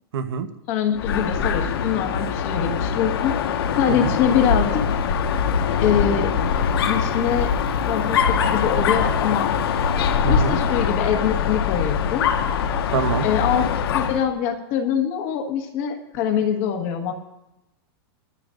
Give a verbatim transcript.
Hı hı. Sonra tuzu da salıyorsun. Normal bir suyla pişiriyorsun. Sadece içine birazcık eee vişne kompostosu gibi oluyor ama vişne suyu gibi ezmesini koyuyorsun. Tamam. Eee, altını biraz yaktırdın mı o vişne karamelize oluyor.